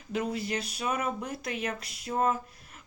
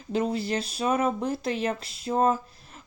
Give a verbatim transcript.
Друзі, що робити, якщо